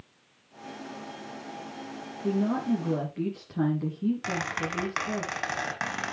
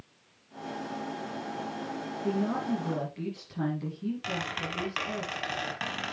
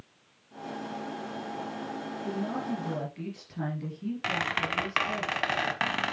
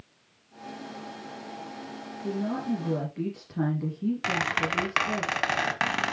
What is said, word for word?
Do not neglect each time to heat vegetables over.